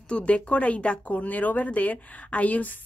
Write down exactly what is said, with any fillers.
to decorate the corner over there, I use